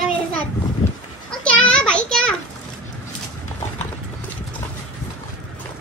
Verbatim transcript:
मेरे साथ। और क्या है भाई, क्या